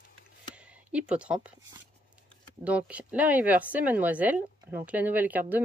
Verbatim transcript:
Hippotrampe. Donc la river c'est Mademoiselle, donc la nouvelle carte de